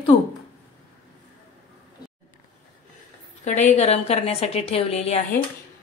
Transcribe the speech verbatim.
तूप. कढई गरम करण्यासाठी ठेवलेली आहे.